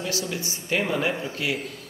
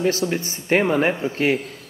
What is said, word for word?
sobre esse tema, né? Porque